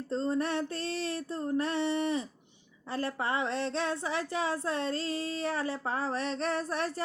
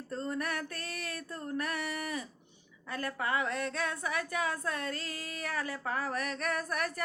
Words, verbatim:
तून तिथून आल्या पावगसाच्या सरी आल्या पावगसाच्या